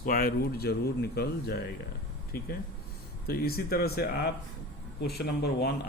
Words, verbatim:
Square root जरूर निकल जाएगा। ठीक है, तो इसी तरह से आप क्वेश्चन नंबर वन